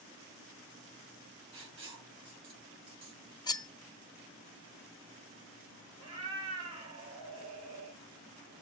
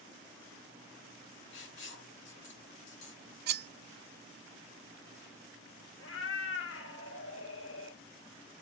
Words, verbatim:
(no speech)